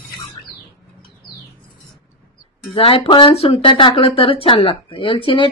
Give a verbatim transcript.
जायफळ आणि सुंठ टाकलं तरच छान लागतं. एलचीने